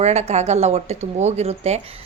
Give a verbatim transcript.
ಓಡಾಡೋಕ್ಕಾಗಲ್ಲ, ಹೊಟ್ಟೆ ತುಂಬ ಹೋಗಿರುತ್ತೆ.